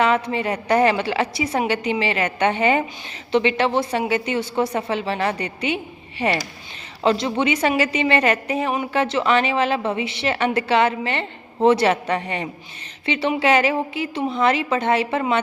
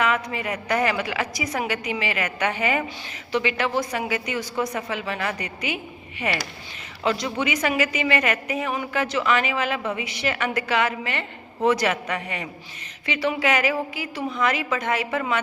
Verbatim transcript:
साथ में रहता है, मतलब अच्छी संगति में रहता है, तो बेटा वो संगति उसको सफल बना देती है। और जो बुरी संगति में रहते हैं उनका जो आने वाला भविष्य अंधकार में हो जाता है। फिर तुम कह रहे हो कि तुम्हारी पढ़ाई पर